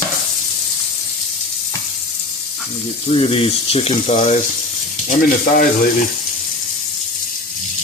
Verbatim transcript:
I'm gonna get three of these chicken thighs. I'm into thighs lately.